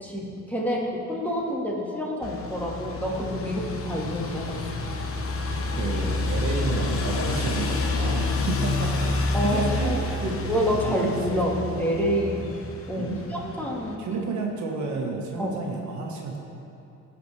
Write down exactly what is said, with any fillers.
집 걔네 콘도 같은 데도 수영장 있더라고. 나 그거 미국도 다 있는 거 같아. 아, 뭐야, 나 잘 몰라. 엘에이 어, 수영장 캘리포니아 쪽은 수영장이 어. 많지가 않아.